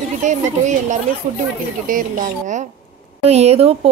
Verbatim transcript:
கிட்டே இருந்த போய் எல்லாருமே ஃபுட் ஊட்டி விட்டுட்டே இருந்தாங்க. ஏதோ